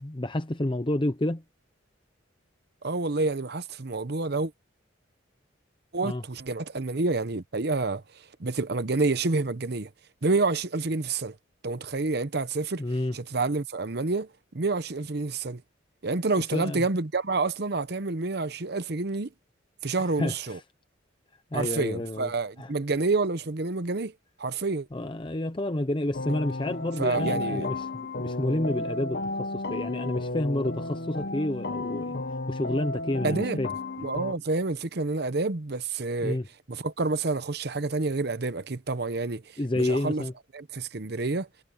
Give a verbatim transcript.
بحثت في الموضوع ده وكده؟ اه والله يعني بحثت في الموضوع ده اه. وش جامعات ألمانية يعني الحقيقة بتبقى مجانية شبه مجانية ب مية وعشرين ألف جنيه في السنة. أنت متخيل يعني أنت هتسافر امم. عشان تتعلم في ألمانيا ب مية وعشرين ألف جنيه في السنة. يعني أنت لو اشتغلت لا. جنب الجامعة أصلا هتعمل مية وعشرين ألف جنيه في شهر ونص شغل ايوه ايوه حرفيا. فاهم. فمجانية ولا مش مجانية؟ مجانية حرفيا. آه، يعتبر مجاني، بس ما انا مش عارف برضو، يعني انا انا فيعني مش مش ملم بالاداب والتخصص ده، يعني انا مش فاهم برضو تخصصك ايه و... و... وشغلانتك ايه، انا مش اداب. فاهم. اه فاهم الفكره ان انا اداب بس آه، امم. بفكر مثلا اخش حاجه تانية غير اداب اكيد طبعا يعني. زي مش ايه هخلص مثلا؟ اداب في اسكندريه